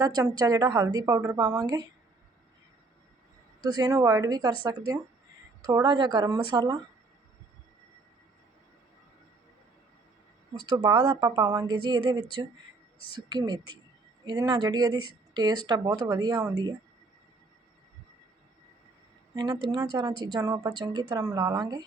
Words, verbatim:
ਅੱਧਾ ਚਮਚਾ ਜਿਹੜਾ ਹਲਦੀ ਪਾਊਡਰ ਪਾਵਾਂਗੇ। ਤੁਸੀਂ ਇਹਨੂੰ ਅਵੋਇਡ ਵੀ ਕਰ ਸਕਦੇ ਹੋ। ਥੋੜ੍ਹਾ ਜਿਹਾ ਗਰਮ ਮਸਾਲਾ, ਉਸ ਤੋਂ ਬਾਅਦ ਆਪਾਂ ਪਾਵਾਂਗੇ ਜੀ ਇਹਦੇ ਵਿੱਚ ਸੁੱਕੀ ਮੇਥੀ। ਇਹਦੇ ਨਾਲ ਜਿਹੜੀ ਇਹਦੀ ਟੇਸਟ ਆ ਬਹੁਤ ਵਧੀਆ ਆਉਂਦੀ ਆ। ਇਹਨਾਂ ਤਿੰਨਾਂ ਚਾਰਾਂ ਚੀਜ਼ਾਂ ਨੂੰ ਆਪਾਂ ਚੰਗੀ ਤਰ੍ਹਾਂ ਮਿਲਾ ਲਾਂਗੇ।